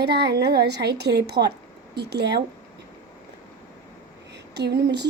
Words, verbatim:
ไม่ได้นะเราจะใช้เทเลพอร์ตอีกแล้วเกมนี้มันขี้